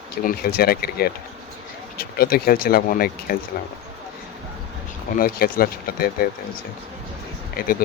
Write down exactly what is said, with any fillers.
কেমন খেলছে এরা ক্রিকেট। ছোটোতে খেলছিলাম, অনেক খেলছিলাম, অনেক খেলছিলাম ছোটোতে, এতে এতে হচ্ছে এই তো